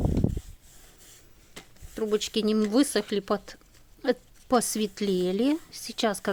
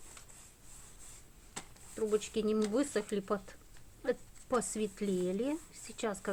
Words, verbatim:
Трубочки не высохли, под, посветлели. Сейчас, когда